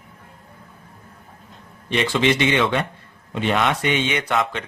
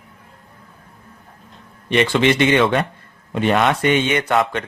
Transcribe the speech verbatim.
ये एक सौ बीस डिग्री हो गए और यहाँ से ये चाप कट